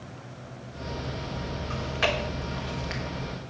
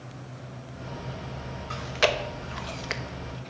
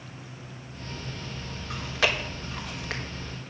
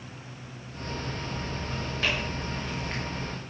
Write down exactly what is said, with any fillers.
(no speech)